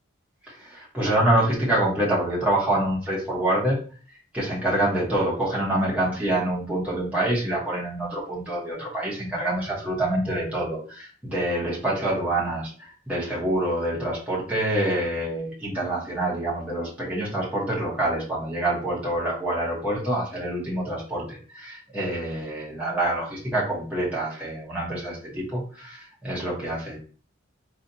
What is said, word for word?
Pues era una logística completa, porque yo trabajaba en un freight forwarder que se encargan de todo. Cogen una mercancía en un punto de un país y la ponen en otro punto de otro país, encargándose absolutamente de todo. Del despacho de aduanas, del seguro, del transporte eh, internacional, digamos, de los pequeños transportes locales, cuando llega al puerto o al aeropuerto, hacer el último transporte. Eh, la, la logística completa hace una empresa de este tipo, es lo que hace.